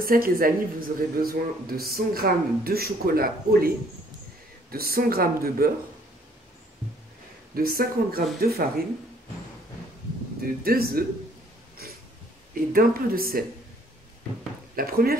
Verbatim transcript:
Pour cette, les amis, vous aurez besoin de cent grammes de chocolat au lait, de cent grammes de beurre, de cinquante grammes de farine, de deux œufs et d'un peu de sel. La première